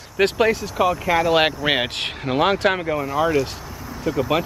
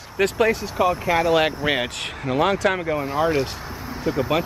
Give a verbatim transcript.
This place is called Cadillac Ranch, and a long time ago an artist took a bunch